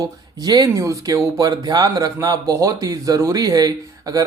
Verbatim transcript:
ये न्यूज़ के ऊपर ध्यान रखना बहुत ही ज़रूरी है। अगर